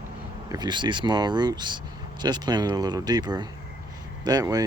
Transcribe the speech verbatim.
If you see small roots, just plant it a little deeper. That way